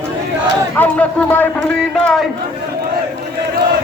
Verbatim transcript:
আমরা তোমায় ভুলি নাই।